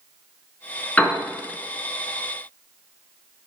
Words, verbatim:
(no speech)